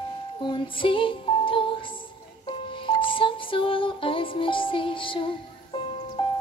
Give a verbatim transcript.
un citus, apsolu aizmirsīšu.